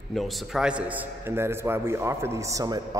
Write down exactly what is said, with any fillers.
no surprises. And that is why we offer these Summit